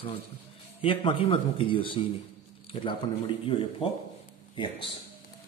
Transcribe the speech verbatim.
ત્રણ છે. એકમાં કિંમત મૂકી દો સીની એટલે આપણને મળી ગયો એફ ઓફ એક્સ.